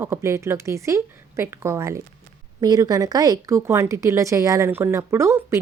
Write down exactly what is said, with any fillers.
ఒక ప్లేట్లోకి తీసి పెట్టుకోవాలి. మీరు కనుక ఎక్కువ క్వాంటిటీలో చేయాలనుకున్నప్పుడు